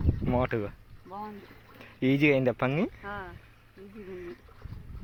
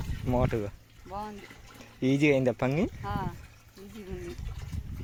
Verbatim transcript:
మోటుగా ఈజీగా అయిందా పంగి?